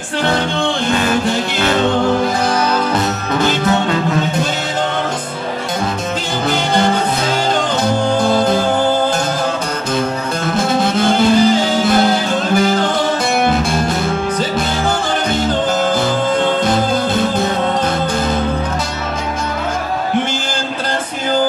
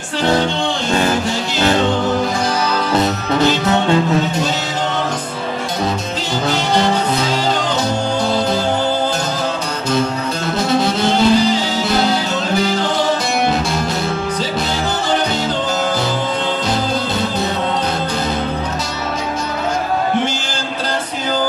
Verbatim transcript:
その夕凪を日本の国の君のせろMientras yo